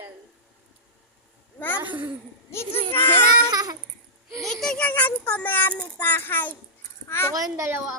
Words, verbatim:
Ma'am, dito sa dito sa San ko marami bahay. Ito ko yung dalawa.